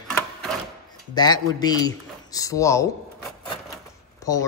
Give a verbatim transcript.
That would be slow. Polar